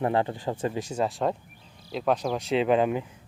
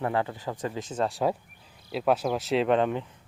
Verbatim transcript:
না নাটোরে সবচেয়ে বেশি চাষ হয়। এর পাশাপাশি এবার আমি